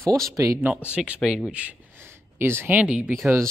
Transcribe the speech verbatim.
four speed, not the six speed, which is handy because